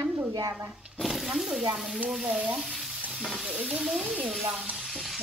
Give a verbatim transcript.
nấm đùi gà và nấm đùi gà mình mua về á, mình rửa dưới muối nhiều lần